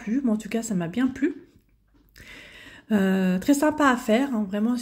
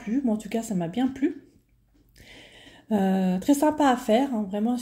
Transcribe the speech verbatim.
plu, mais en tout cas ça m'a bien plu. Euh, très sympa à faire, hein, vraiment